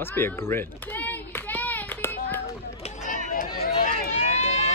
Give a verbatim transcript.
Must be a grid.